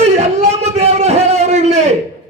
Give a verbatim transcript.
ಎಲ್ಲಮ್ಮ ದೇವರ ಹೇಳೋರು ಇಲ್ಲಿ